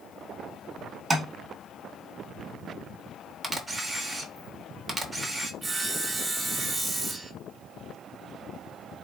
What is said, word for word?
(no speech)